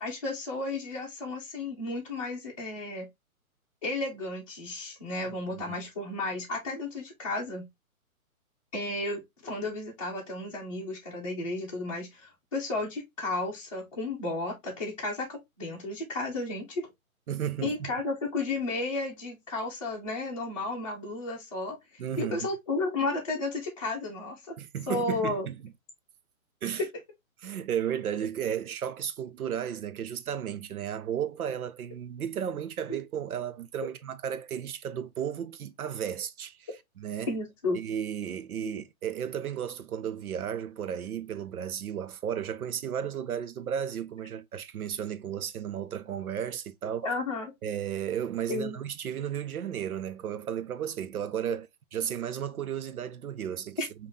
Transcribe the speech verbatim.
as pessoas já são, assim, muito mais é, elegantes, né? Vamos botar mais formais, até dentro de casa. É, eu, quando eu visitava até uns amigos que era da igreja e tudo mais, o pessoal de calça, com bota, aquele casacão dentro de casa, gente. Em casa eu fico de meia, de calça, né, normal, uma blusa só. E o Uhum. pessoal tudo arrumado até dentro de casa. Nossa, sou. É verdade, é choques culturais, né? Que é justamente, né? A roupa, ela tem literalmente a ver com, ela literalmente é uma característica do povo que a veste, né? Isso. E, e é, eu também gosto quando eu viajo por aí, pelo Brasil afora. Eu já conheci vários lugares do Brasil, como eu já acho que mencionei com você numa outra conversa e tal. Aham, É, eu, mas ainda sim. não estive no Rio de Janeiro, né? Como eu falei para você. Então agora já sei mais uma curiosidade do Rio. Eu sei que você